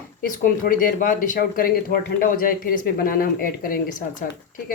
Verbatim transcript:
इसको हम थोड़ी देर बाद डिश आउट करेंगे, थोड़ा ठंडा हो जाए फिर इसमें बनाना हम ऐड करेंगे साथ साथ, ठीक है।